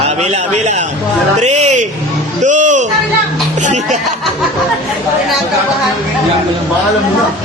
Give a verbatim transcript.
Ah, bilang, bilang. Three, two. Kinakabahan.